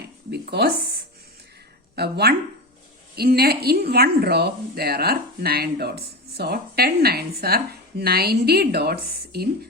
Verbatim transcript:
because uh, one in a, in one row there are nine dots. So ten nines are ninety dots in